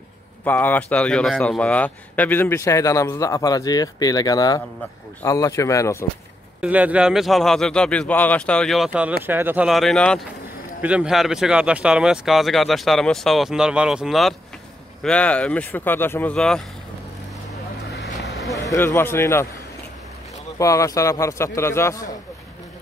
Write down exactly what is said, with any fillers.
ağaçları yola salmağa və bizim bir şəhid anamızı da aparacağıq Beyləqana. Allah köməyin olsun. İzləyicilərimiz, hal-hazırda biz bu ağaçları yola salırıq şəhid ataları ilə. Bizim hərbiçi qardaşlarımız, qazi qardaşlarımız sağ olsunlar, var olsunlar. Və Müşfiq qardaşımız da öz maşını ilə bu ağaçları aparıb çatdıracaq.